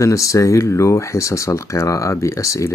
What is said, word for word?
سنستهل حصص القراءة بأسئلة